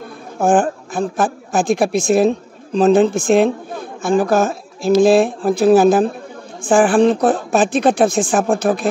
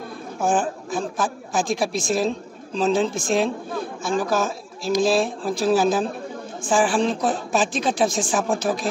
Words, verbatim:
और हम पार्टी का प्रेसिडेंट, मंडल प्रेसिडेंट, हम लोग का M L A मंचुन Yadav sir, हम लोग को पार्टी का तरफ से सपोर्ट होके